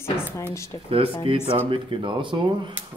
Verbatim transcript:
reinstecken. Das geht damit genauso.